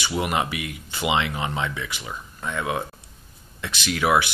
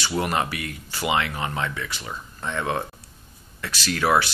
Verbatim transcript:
will not be flying on my Bixler. I have a Exceed R